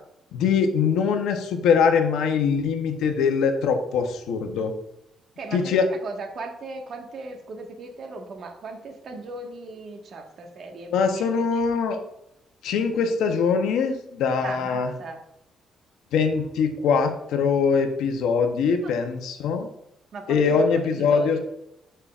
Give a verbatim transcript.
di non superare mai il limite del troppo assurdo. Ok, ma Ti ci... dimmi una cosa, quante, quante, scusa se ti interrompo, ma quante stagioni c'ha sta serie? Ma Perché sono cinque stagioni da ammazza, ventiquattro episodi, ma, penso, ma e quanti ogni sono gli episodi? episodio